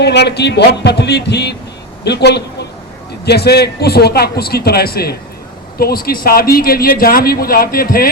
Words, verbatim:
वो लड़की बहुत पतली थी, बिल्कुल जैसे कुछ होता कुछ की तरह से, तो उसकी शादी के लिए जहाँ भी वो जाते थे